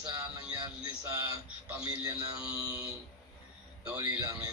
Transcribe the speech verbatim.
Sa nangyari sa pamilya ng Noli lang